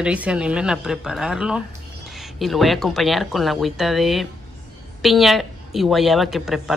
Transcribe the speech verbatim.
Y se animen a prepararlo. Y lo voy a acompañar con la agüita de piña y guayaba que preparo.